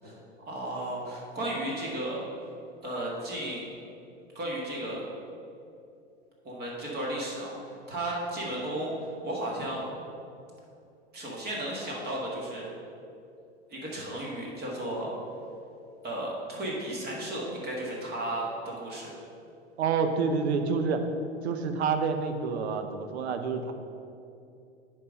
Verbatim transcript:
哦，关于这个呃晋关于这个我们这段历史啊，它晋文公，我好像首先能想到的就是一个成语，叫做呃退避三舍，应该就是他的故事。哦，对对对，就是就是他在那个怎么说呢？就是他